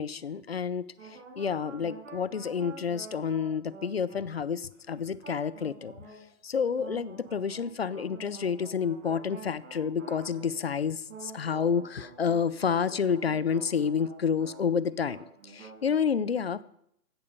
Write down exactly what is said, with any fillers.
Information. And yeah, like what is the interest on the P F and how is how is it calculated? So like the provisional fund interest rate is an important factor because it decides how uh, fast your retirement savings grows over the time. You know, in India,